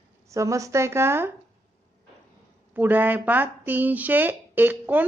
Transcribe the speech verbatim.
समजतंय का? पुढे आहे पहा तीनशे एकोण